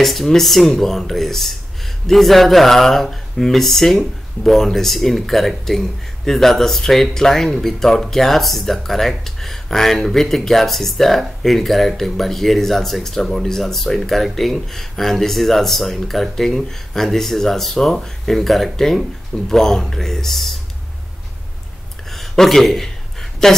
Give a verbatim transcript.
Missing boundaries. These are the missing boundaries in correcting. These are the straight line without gaps is the correct, and with gaps is the incorrect. But here is also extra boundary is also incorrecting, and this is also incorrecting, and this is also incorrecting boundaries. Okay.